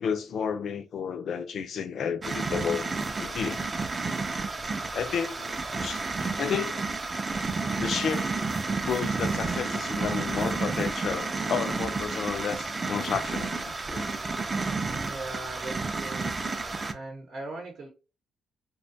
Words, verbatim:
feels more meaningful than chasing every double hit. I think I think the shift proves that success is becoming more potential or more personal, less transactional. Yeah, that's true. And ironical,